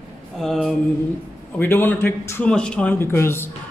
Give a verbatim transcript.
Um, we don't want to take too much time because